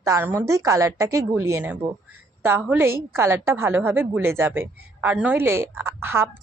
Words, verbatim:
তার মধ্যেই কালারটাকে গুলিয়ে নেব, তাহলেই কালারটা ভালোভাবে গুলে যাবে। আর নইলে হাফ